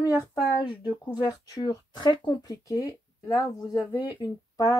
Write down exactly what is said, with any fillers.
Première page de couverture très compliquée. Là, vous avez une page